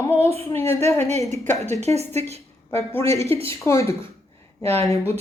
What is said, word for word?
Ama olsun, yine de hani dikkatlice kestik. Bak buraya iki diş koyduk. Yani bu